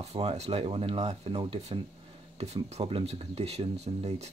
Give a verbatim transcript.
arthritis later on in life and all different different problems and conditions, and leads